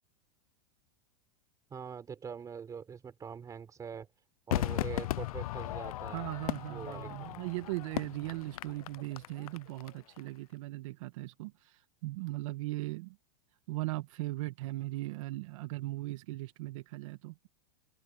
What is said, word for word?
हाँ the terminal जो इसमें टॉम हैंक्स है और वो एयरपोर्ट पे फंस जाता हाँ है, हाँ हाँ वो वाली। हाँ हाँ, ये तो रियल स्टोरी पे बेस्ड है। ये तो बहुत अच्छी लगी थी, मैंने देखा था इसको। मतलब ये वन ऑफ फेवरेट है मेरी, अ, अगर मूवीज की लिस्ट में देखा जाए तो।